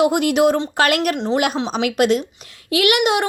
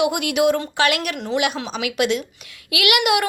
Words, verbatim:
தொகுதிதோறும் கலைஞர் நூலகம் அமைப்பது, இல்லந்தோறும்